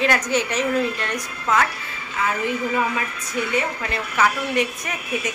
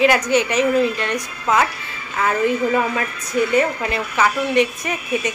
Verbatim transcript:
এর আজকে এটাই হলো ইন্টারেস্ট পার্ট। আর ওই হলো আমার ছেলে, ওখানে কার্টুন দেখছে, খেতে